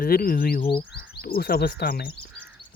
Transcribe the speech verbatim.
surgery हुई हो तो उस अवस्था में